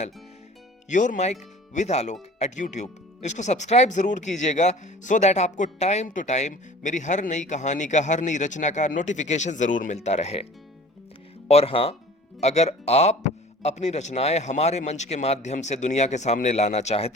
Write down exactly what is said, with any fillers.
Your mic with Alok eight YouTube. इसको subscribe जरूर कीजिएगा सो दैट आपको टाइम टू टाइम मेरी हर नई कहानी का, हर नई रचना का नोटिफिकेशन जरूर मिलता रहे। और हाँ, अगर आप अपनी रचनाएं हमारे मंच के माध्यम से दुनिया के सामने लाना चाहते